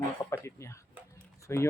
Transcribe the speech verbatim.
mga kapatid niya. So yun.